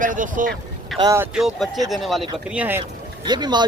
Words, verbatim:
दोस्तों जो बच्चे देने वाली बकरियां हैं ये भी